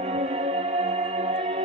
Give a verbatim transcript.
(no speech)